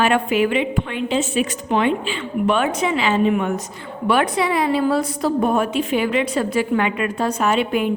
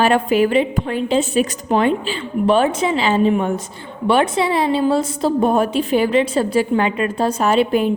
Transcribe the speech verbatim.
Our favourite point है sixth point, birds and animals. Birds and animals तो बहुत ही favourite subject matter था सारे पेंट